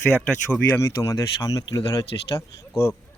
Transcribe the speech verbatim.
সে একটা ছবি আমি তোমাদের সামনে তুলে ধরার চেষ্টা